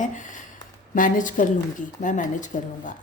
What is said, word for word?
Manage कर लूँगी, मैं मैनेज कर लूँगा।